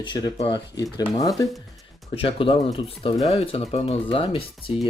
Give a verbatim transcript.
черепах і тримати. Хоча куди вони тут вставляються, напевно, замість цієї